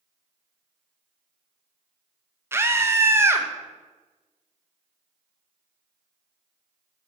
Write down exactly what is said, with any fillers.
(no speech)